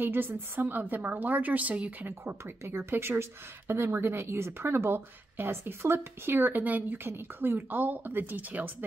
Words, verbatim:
pages, and some of them are larger so you can incorporate bigger pictures. And then we're going to use a printable as a flip here, and then you can include all of the details